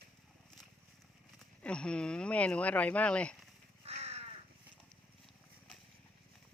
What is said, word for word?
อือหือแม่หนูอร่อยมากเลย